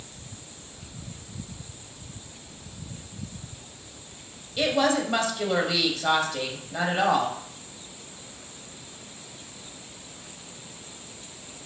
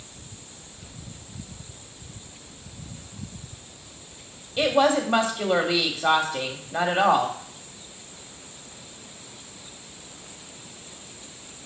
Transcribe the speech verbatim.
It wasn't muscularly exhausting, not at all.